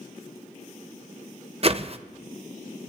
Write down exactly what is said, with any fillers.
(no speech)